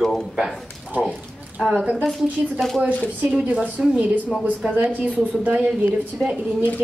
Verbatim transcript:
go back home. Когда случится такое, что все люди во всем мире смогут сказать Иисусу: да, я верю в тебя, или нет,